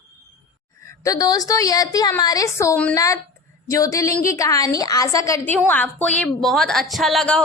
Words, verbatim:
तो दोस्तों यह थी हमारे सोमनाथ ज्योतिर्लिंग की कहानी। आशा करती हूँ आपको ये बहुत अच्छा लगा हो।